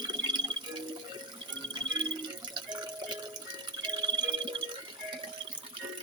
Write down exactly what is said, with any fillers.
(no speech)